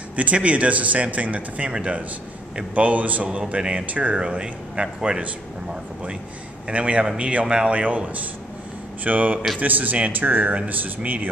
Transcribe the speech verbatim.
The tibia does the same thing that the femur does. It bows a little bit anteriorly, not quite as remarkably, and then we have a medial malleolus. So if this is anterior and this is medial,